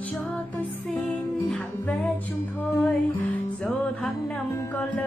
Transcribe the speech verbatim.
cho tôi xin hàng vé chung thôi, dẫu tháng năm có lớn